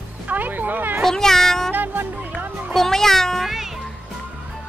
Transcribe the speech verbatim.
เอาให้คุ้มนะคุ้มยังเดินวนดูอีกรอบนึงคุ้มไหมยัง